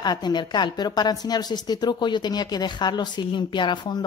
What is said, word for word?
a tener cal, pero para enseñaros este truco yo tenía que dejarlo sin limpiar a fondo